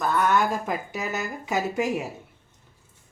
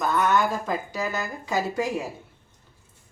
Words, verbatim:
బాగా పట్టేలాగా కలిపేయాలి.